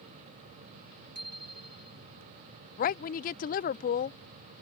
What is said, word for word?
Right when you get to Liverpool,